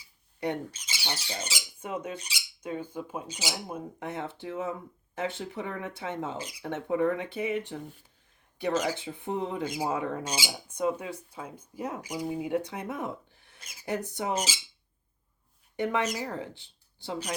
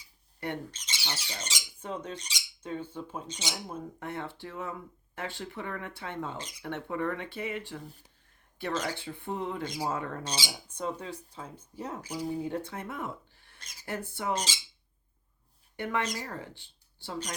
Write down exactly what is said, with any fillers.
and hostile. So there's there's a point in time when I have to um actually put her in a timeout, and I put her in a cage and give her extra food and water and all that. So there's times, yeah, when we need a timeout. And so in my marriage, sometimes